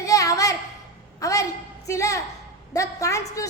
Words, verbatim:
அவர் அவர் சில the constitution